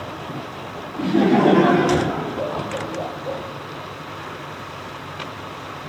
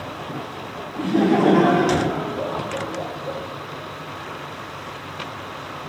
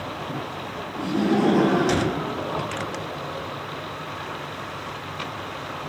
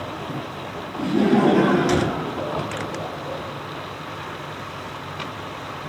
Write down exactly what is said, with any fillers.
(no speech)